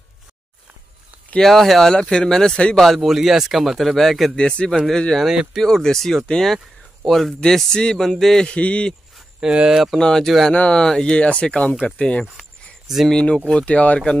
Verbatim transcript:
क्या ख्याल है? फिर मैंने सही बात बोली है, इसका मतलब है कि देसी बंदे जो है ना ये प्योर देसी होते हैं और देसी बंदे ही अपना जो है ना ये ऐसे काम करते हैं, ज़मीनों को तैयार करना।